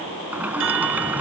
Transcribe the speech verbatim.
(no speech)